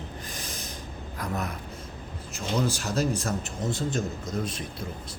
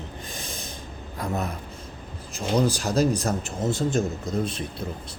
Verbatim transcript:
아마 좋은 사 등 이상 좋은 성적으로 거둘 수 있도록